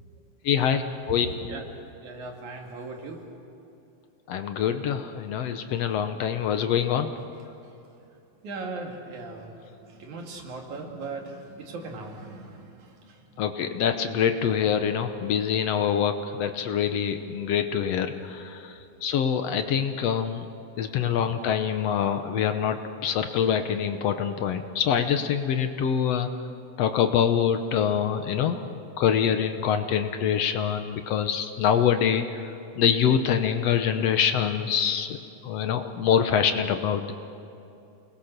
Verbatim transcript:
Hey, hi. How are you? Yeah, yeah, yeah, fine. How about you? I'm good. You know, it's been a long time. What's going on? Yeah, yeah, pretty much not well, but it's okay now. Okay, that's great to hear. You know, busy in our work. That's really great to hear. So I think um, it's been a long time. Uh, we are not circle back any important point. So I just think we need to uh, talk about uh, you know career in content creation because nowadays the youth and younger generations you know more passionate about